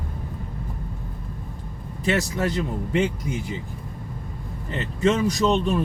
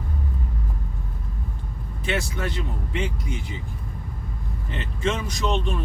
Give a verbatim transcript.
Teslacı mı bu? Bekleyecek. Evet, görmüş olduğunuz